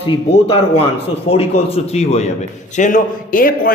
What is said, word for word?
three, both are one, so four equals to three হয়ে যাবে। সেজন্য a